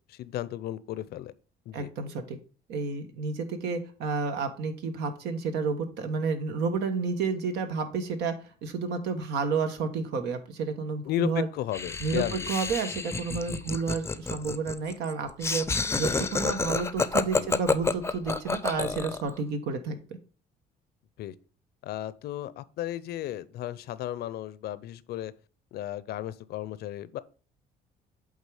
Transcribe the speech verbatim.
সিদ্ধান্ত গ্রহণ করে ফেলে। জি। একদম সঠিক। এই নিজে থেকে আ আপনি কি ভাবছেন সেটা রোবট তা মানে রোবট আর নিজে যেটা ভাববে সেটা শুধুমাত্র ভালো আর সঠিক হবে। আপনি সেটা কোনো ভুল হওয়ার নিরপেক্ষ হবে, ফেয়ার। নিরপেক্ষ হবে আর সেটা কোনোভাবে ভুল হওয়ার সম্ভাবনা নাই। কারণ আপনি যে যতক্ষণ না ভালো তথ্য দিচ্ছেন বা ভুল তথ্য দিচ্ছেন না তারা সেটা সঠিকই করে থাকবে। বেশ। আ তো আপনার এই যে ধরেন সাধারণ মানুষ বা বিশেষ করে আ গার্মেন্টস কর্মচারী বা